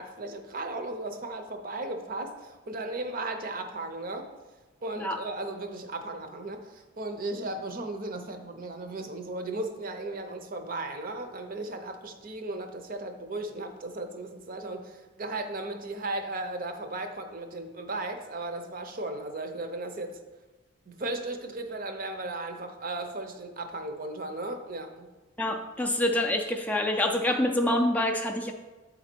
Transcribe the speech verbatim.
Vielleicht hat gerade auch noch so das Fahrrad vorbeigepasst und daneben war halt der Abhang, ne? Und, ja. äh, also wirklich Abhang, Abhang, ne? Und ich habe schon gesehen, das Pferd wurde mega nervös und so, die mussten ja irgendwie an uns vorbei, ne? Dann bin ich halt abgestiegen und habe das Pferd halt beruhigt und habe das halt so ein bisschen zur Seite gehalten, damit die halt äh, da vorbei konnten mit den Bikes, aber das war schon, also ich glaube, wenn das jetzt völlig durchgedreht wäre, dann wären wir da einfach äh, völlig den Abhang runter, ne? Ja. Ja, das wird dann echt gefährlich, also gerade mit so Mountainbikes hatte ich